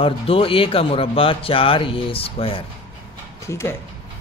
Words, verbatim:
और दो ए का मुरब्बा चार ए स्क्वायर। ठीक है।